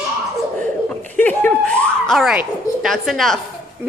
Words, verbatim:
All right, that's enough.